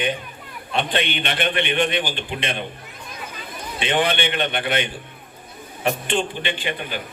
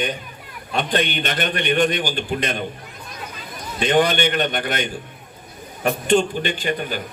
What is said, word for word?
ಅಂತ ಈ ನಗರದಲ್ಲಿ ಇರೋದೇ ಒಂದು ಪುಣ್ಯ. ನಾವು ದೇವಾಲಯಗಳ ನಗರ ಇದು, ಹತ್ತು ಪುಣ್ಯಕ್ಷೇತ್ರಗಳು.